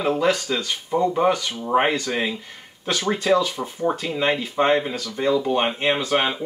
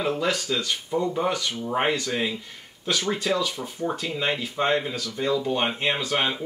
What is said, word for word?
The list is Phobos Rising. This retails for fourteen ninety-five and is available on Amazon